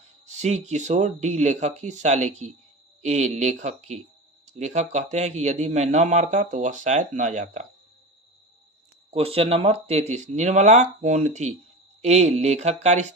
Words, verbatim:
सी किशोर, D लेखक की साले की, ए लेखक की। लेखक कहते हैं कि यदि मैं न मारता तो वह शायद न जाता। क्वेश्चन नंबर तैंतीस, निर्मला कौन थी? ए लेखक का रिश्ता